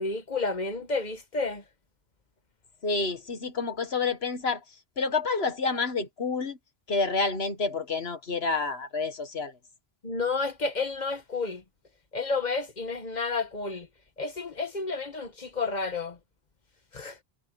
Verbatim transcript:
ridículamente, ¿viste? Sí, sí, sí, como que sobrepensar, pero capaz lo hacía más de cool que de realmente porque no quiera redes sociales. No, es que él no es cool. Él lo ves y no es nada cool. Es, sim- es simplemente un chico raro.